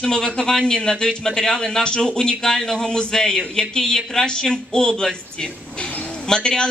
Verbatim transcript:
вихованні надають матеріали нашого унікального музею, який є кращим в області. Матеріали